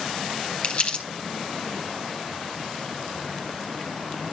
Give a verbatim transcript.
(no speech)